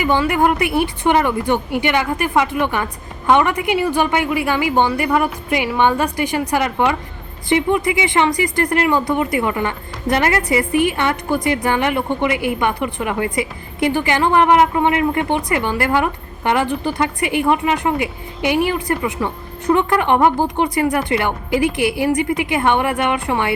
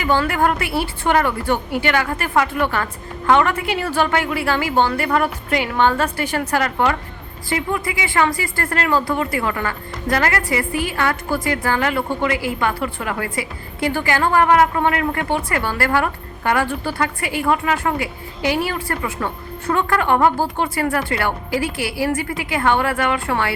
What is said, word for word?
বন্দে ভারতে ইট ছোড়ার অভিযোগ, ইটের আঘাতে ফাটল কাঁচ। হাওড়া থেকে new জলপাইগুড়িগামী Vande Bharat train Malda station ছাড়ার পর শ্রীপুর থেকে শামসি স্টেশনের মধ্যবর্তী ঘটনা। জানা গেছে সি আট কোচের জানলা লক্ষ্য করে এই পাথর ছোড়া হয়েছে। কিন্তু কেন বারবার আক্রমণের মুখে পড়ছে বন্দে ভারত? কারা যুক্ত থাকছে এই ঘটনার সঙ্গে? এই নিয়ে উঠছে প্রশ্ন। সুরক্ষার অভাব বোধ করছেন যাত্রীরাও। এদিকে এনজিপি থেকে হাওড়া যাওয়ার সময়